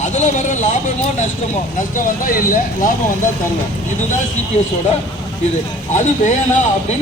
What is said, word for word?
அதில் வர லாபமோ நஷ்டமோ, நஷ்டம் வந்தால் இல்லை, லாபம் வந்தால் தரணும். இதுதான் சிபிஎஸோட இது. அது வேணாம் அப்படின்னு